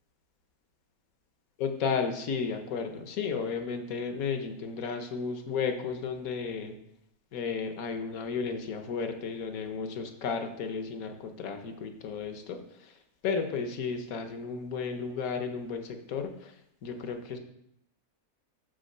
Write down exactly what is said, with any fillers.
Total, sí, de acuerdo. Sí, obviamente Medellín tendrá sus huecos donde eh, hay una violencia fuerte y donde hay muchos cárteles y narcotráfico y todo esto. Pero pues si estás en un buen lugar, en un buen sector, yo creo que